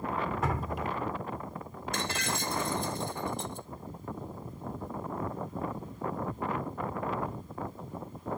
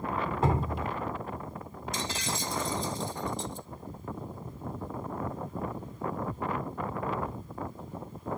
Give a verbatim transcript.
(no speech)